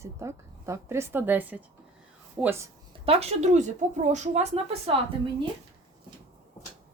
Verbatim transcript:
Так, так, триста десять. Ось. Так що, друзі, попрошу вас написати мені